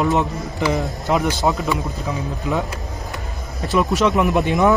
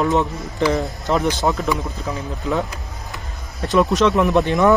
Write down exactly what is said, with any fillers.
Twelve watt charger socket வந்து கொடுத்துருக்காங்க இந்த இடத்துல. ஆக்சுவலாக குஷாக்கில் வந்து பார்த்தீங்கன்னா